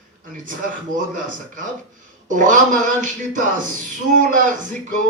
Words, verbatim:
הנצרך מאוד לעסקיו. הורה מרן שליטה, אסור להחזיקו